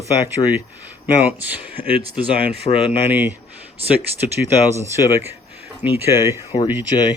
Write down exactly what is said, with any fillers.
factory mounts. It's designed for a ninety-six to two thousand Civic, an E K or E J.